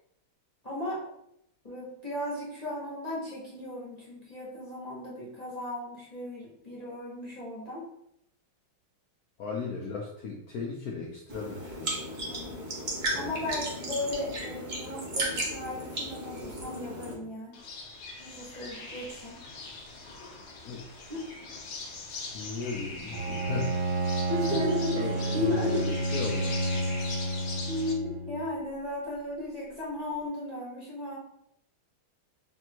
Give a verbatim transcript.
Ama e, birazcık şu an ondan çekiniyorum. Çünkü yakın zamanda bir kaza olmuş ve bir- biri ölmüş orada. Haliyle biraz te- tehlikeli, ekstrem bir şey oluyor. Ama belki böyle e, bir hafta içerisinde falan olursam yaparım ya. Nasıl söyleyeceksem. Ne bileyim. Yani zaten öleceksem ha ondan ölmüşüm ha